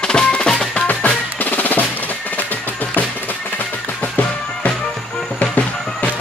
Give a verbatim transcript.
(no speech)